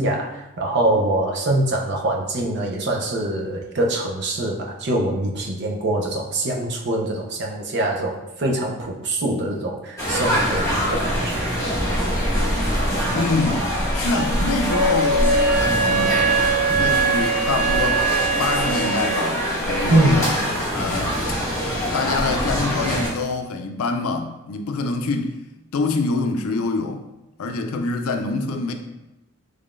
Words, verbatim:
亚，然后我生长的环境呢也算是一个城市吧，就我没体验过这种乡村、这种乡下、这种非常朴素的这种生活。大家的体育条件都很一般嘛，你不可能去都去游泳池游泳，而且特别是在农村没。